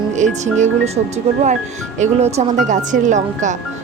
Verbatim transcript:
এই ঝিঙেগুলো সবজি করব। আর এগুলো হচ্ছে আমাদের গাছের লঙ্কা।